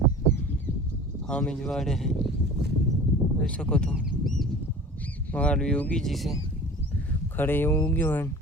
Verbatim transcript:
हाँ मिजवाड़े हैं જોઈ શકો તો વાળ ઉગી જશે ખડે એવું ઉગ્યું હોય